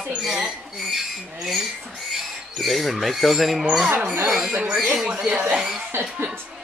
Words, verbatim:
Seen that. Do they even make those anymore? I don't know. It's like, where can we get that?